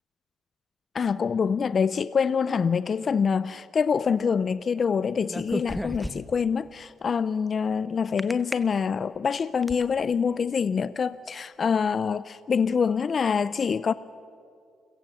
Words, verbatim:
À, cũng đúng nhỉ, đấy chị quên luôn hẳn mấy cái phần ờ, cái vụ phần thưởng này kia đồ đấy, để chị ghi lại không là chị quên mất. Ờm, ờ, là phải lên xem là budget bao nhiêu với lại đi mua cái gì nữa cơ. Ờ, bình thường á là chị có